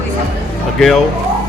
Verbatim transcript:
ਅੱਗੇ ਆਓ।